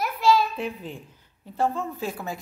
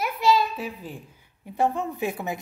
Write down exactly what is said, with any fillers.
T V. T V. Então, vamos ver como é que